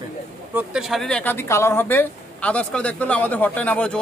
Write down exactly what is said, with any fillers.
প্রত্যেক শাড়ির একাধিক কালার হবে। আদার্স কালার দেখতে হলে আমাদের হটলাইন নাম্বার